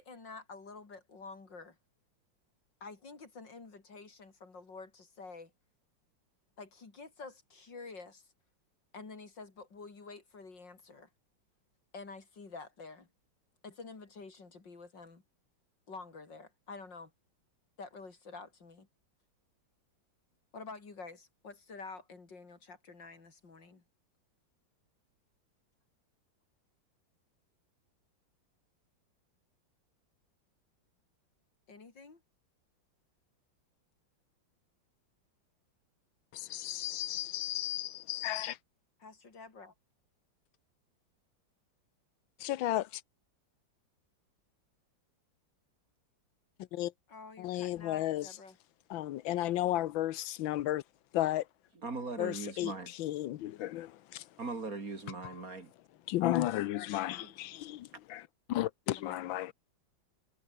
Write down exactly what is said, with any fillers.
in that a little bit longer. I think it's an invitation from the Lord to say, like, he gets us curious, and then he says, but will you wait for the answer? And I see that there. It's an invitation to be with him longer there. I don't know. That really stood out to me. What about you guys? What stood out in Daniel chapter nine this morning? Anything? Pastor, Pastor Deborah. Stood out to me oh, was, um, and I know our verse number, but I'm gonna let verse her use eighteen. Mine. I'm gonna let her use mine. mine. Do you want to let her use mine? I'm gonna use mine. mine.